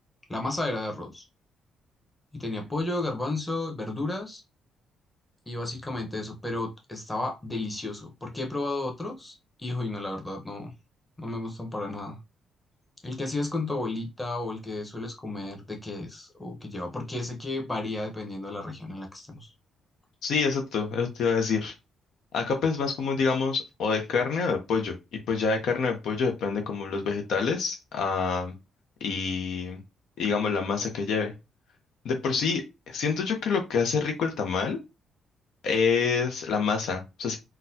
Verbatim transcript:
La masa era de arroz. Y tenía pollo, garbanzo, verduras y básicamente eso, pero estaba delicioso. Porque he probado otros y, uy, no, la verdad, no, no me gustan para nada. El que hacías con tu abuelita o el que sueles comer, ¿de qué es? O que lleva, porque sé que varía dependiendo de la región en la que estemos. Sí, exacto, eso te iba a decir. Acá pues más común, digamos, o de carne o de pollo. Y pues ya de carne o de pollo depende como los vegetales ah, y digamos la masa que lleve. De por sí, siento yo que lo que hace rico el tamal es la masa. O sea,